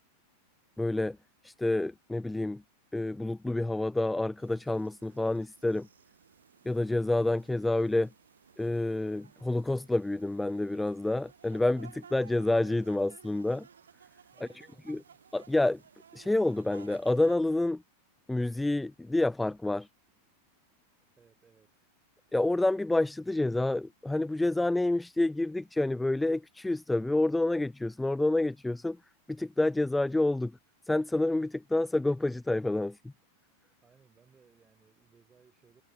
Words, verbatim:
Böyle, işte, ne bileyim, eee, bulutlu bir havada arkada çalmasını falan isterim. Ya da Ceza'dan keza öyle. Eee, Holocaust'la büyüdüm ben de biraz daha. Hani, ben bir tık daha Cezacıydım aslında. A çünkü a ya, şey oldu bende, Adanalı'nın müziği ya fark var. Evet, evet. Ya, oradan bir başladı Ceza. Hani, bu Ceza neymiş diye girdikçe, hani, böyle, e, küçüğüz tabii. Oradan ona geçiyorsun, oradan ona geçiyorsun. Bir tık daha Cezacı olduk. Sen sanırım bir tık daha Sagopacı tayfadansın. Aynen ben de yani Ceza'yı şeyde